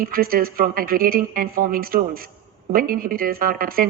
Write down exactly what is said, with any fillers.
crystals from aggregating and forming stones. When inhibitors are absent,